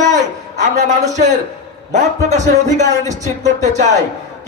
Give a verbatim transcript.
আমরা মানুষের মত প্রকাশের অধিকার নিশ্চিত করতে চাই।